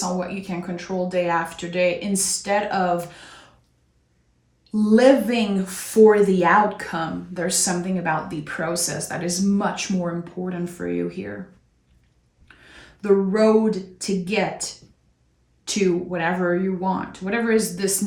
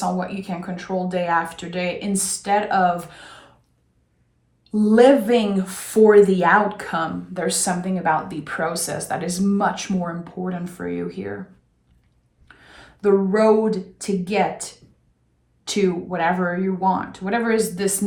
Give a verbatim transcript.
on what you can control day after day, instead of living for the outcome. There's something about the process that is much more important for you here. The road to get to whatever you want, whatever is this